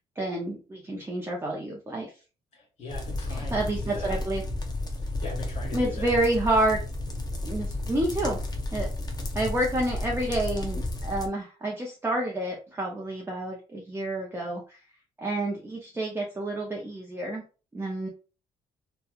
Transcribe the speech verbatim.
then we can change our value of life. Yeah, I've been trying to At least do that's what I that. believe. Yeah, I've been trying to do It's that. very hard. Me too. Uh, I work on it every day, and um, I just started it probably about a year ago, and each day gets a little bit easier. And